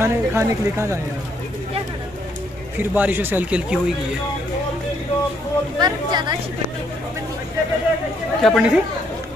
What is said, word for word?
खाने खाने के लिए कहाँ जाए यार? फिर बारिशों से हल्की हल्की हुई गई है। बर्फ ज़्यादा अच्छी पड़ती है। क्या पढ़नी थी?